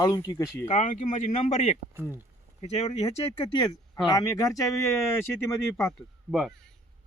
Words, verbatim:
काळुंकी कशी आहे? काळुंकी म्हणजे नंबर एक ह्याच्यावर ह्याच्या इतकं तेज आम्ही घरच्या शेतीमध्ये पाहतो. बर